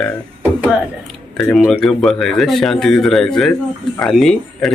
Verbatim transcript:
त्याच्यामुळे गप्प बसायचं, शांततेत राहायचं आणि